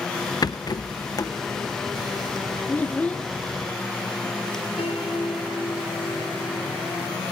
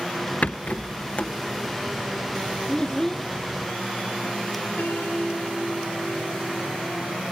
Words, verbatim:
Mm-hmm.